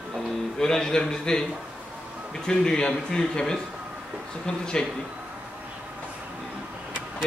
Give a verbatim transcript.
Ee, öğrencilerimiz değil, bütün dünya, bütün ülkemiz sıkıntı çektik.